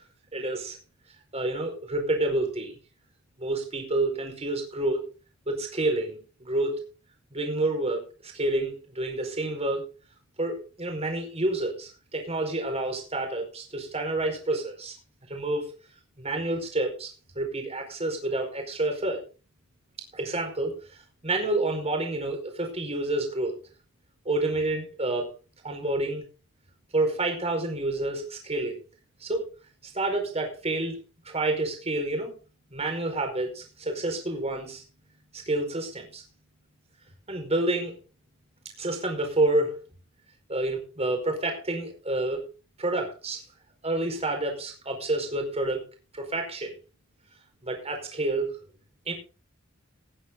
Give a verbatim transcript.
It is a you know repeatable thing. Most people confuse growth with scaling. Growth doing more work, scaling doing the same work for you know many users. Technology allows startups to standardize process, remove manual steps, repeat access without extra effort. Example, manual onboarding, you know, fifty users growth, automated uh, onboarding for five thousand users scaling. So startups that failed try to scale, you know, manual habits, successful ones scale systems. And building system before uh, you know, uh, perfecting uh, products. Early startups obsessed with product perfection, but at scale,